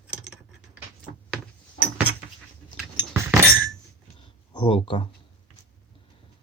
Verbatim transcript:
Голка